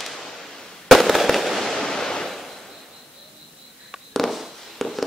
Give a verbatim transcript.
(no speech)